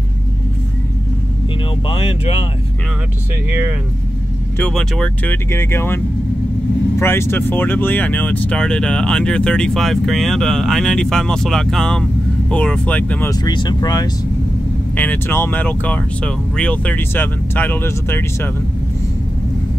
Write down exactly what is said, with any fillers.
you know, buy and drive. You don't have to sit here and do a bunch of work to it to get it going. Priced affordably. I know it started uh, under thirty-five grand. Uh, i ninety-five muscle dot com will reflect the most recent price. And it's an all-metal car, so real thirty-seven, titled as a thirty-seven.